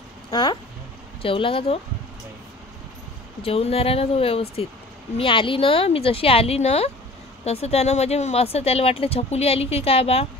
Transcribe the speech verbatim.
हां जेवला का तो जेवून नाही राहिला तो व्यवस्थित मी आली ना मी जशी आली ना तसं त्यानं म्हणजे असं त्याला वाटलं छकुली आली की काय बा